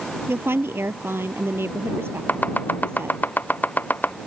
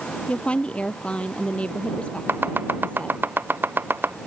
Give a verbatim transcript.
You'll find the air fine and the neighborhood respectful, he said.